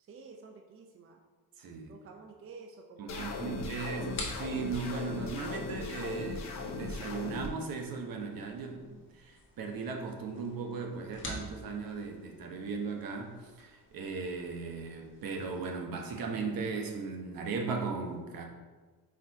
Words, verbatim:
Sí, son riquísimas. Sí. Con jamón y queso, con queso. Sí, no, bueno, normalmente eh, desayunamos eso y bueno, ya yo perdí la costumbre un poco después de tantos años de, de estar viviendo acá. Eh, pero bueno, básicamente es una arepa con